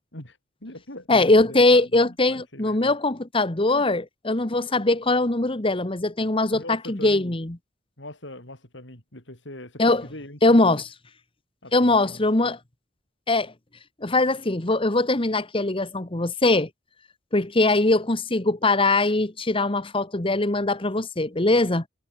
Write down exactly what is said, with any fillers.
É, eu tenho, eu tenho Ok, no meu computador, eu não vou saber qual é o número dela, mas eu tenho uma Zotac mostra pra mim. Gaming. Mostra, mostra pra mim. Depois você, você Eu, pesquisa aí, eu eu envio. mostro, Ah, eu tá bom, mostro. Eu, mostra. mo- é, eu faz assim, vou- eu vou terminar aqui a ligação com você, porque aí eu consigo parar e tirar uma foto dela e mandar para você, beleza?